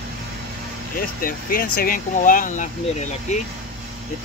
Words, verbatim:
Este, fíjense bien cómo van las, miren aquí.